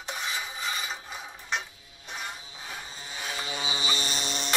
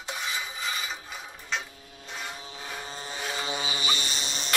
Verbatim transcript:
(no speech)